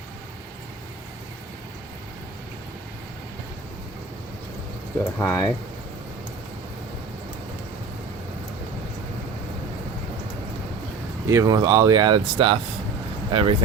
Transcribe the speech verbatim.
เกิดหายeven with all the added stuff everything